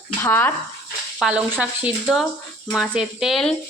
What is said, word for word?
ভাত, পালং শাক সিদ্ধ, মাছের তেল,